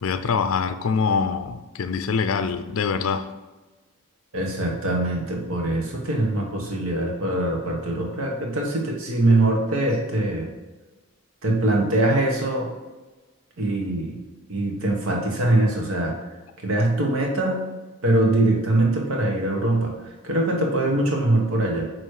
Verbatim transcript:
Voy a trabajar como quien dice legal, de verdad. Exactamente, por eso tienes más posibilidades para la parte europea. ¿Qué tal si, te- si mejor te, te, te planteas eso y, y te enfatizas en eso? O sea, creas tu meta, pero directamente para ir a Europa. Creo que te puede ir mucho mejor por allá.